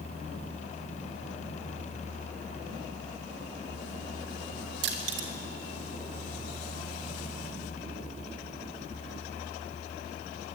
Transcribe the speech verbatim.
(no speech)